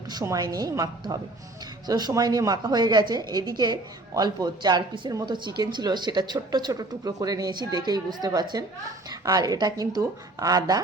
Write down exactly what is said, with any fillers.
একটু সময় নিয়ে মাখতে হবে। তো সময় নিয়ে মাখা হয়ে গেছে। এদিকে অল্প চার পিসের মতো চিকেন ছিল, সেটা ছোট্ট ছোট টুকরো করে নিয়েছি, দেখেই বুঝতে পারছেন। আর এটা কিন্তু আদা